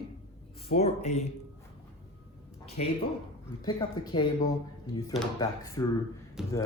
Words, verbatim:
For a cable, you pick up the cable and you throw it back through the